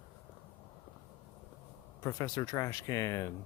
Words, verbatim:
Professor Trashcan.